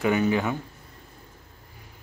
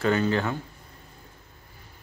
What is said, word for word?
करेंगे हम।